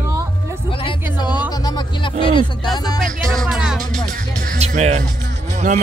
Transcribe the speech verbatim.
No, lo suspendieron. La gente no. Andamos aquí en la feria sentada. Lo suspendieron para... Miren. No,